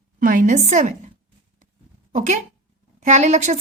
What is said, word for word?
Minus सेवन. Okay, हे आले लक्षात.